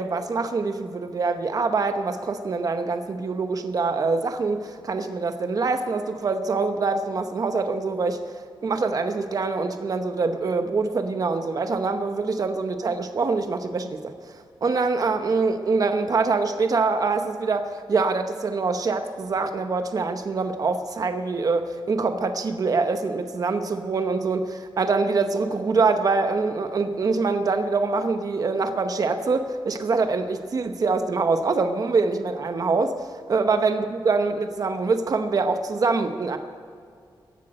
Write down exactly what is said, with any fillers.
Was machen, wie viel würde der wie arbeiten, was kosten denn deine ganzen biologischen da, äh, Sachen, kann ich mir das denn leisten, dass du quasi zu Hause bleibst, du machst den Haushalt und so, weil ich mache das eigentlich nicht gerne und ich bin dann so der äh, Brotverdiener und so weiter. Und dann haben wir wirklich dann so im Detail gesprochen, ich mache die Wäsche nicht. Und dann, äh, dann ein paar Tage später heißt es wieder, ja, der hat das ja nur aus Scherz gesagt und er wollte mir eigentlich nur damit aufzeigen, wie äh, inkompatibel er ist, mit mir zusammenzuwohnen und so. Und hat dann wieder zurückgerudert, weil, äh, und ich meine, dann wiederum machen die äh, Nachbarn Scherze. Ich gesagt habe, ich ziehe jetzt hier aus dem Haus aus, dann wohnen wir ja nicht mehr in einem Haus, äh, weil wenn du dann mit mir zusammen wohnen willst, kommen wir auch zusammen.